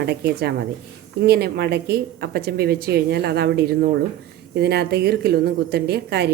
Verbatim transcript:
മടക്കി വെച്ചാൽ മതി. ഇങ്ങനെ മടക്കി അപ്പച്ചമ്പി വെച്ച് കഴിഞ്ഞാൽ അത് അവിടെ ഇരുന്നോളും. ഇതിനകത്ത് ഈർക്കിലൊന്നും കുത്തേണ്ട കാര്യം